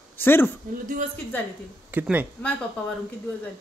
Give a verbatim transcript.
सिर्फ दिवस किती झाले तिला? कितने? माझ्या पप्पा वरून किती दिवस झाले?